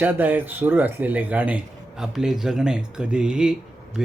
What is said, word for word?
आशादायक सूर असलेले गाणे आपले जगणे कधीही